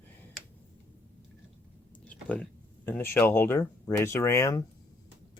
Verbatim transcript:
Just put it in the shell holder, raise the ram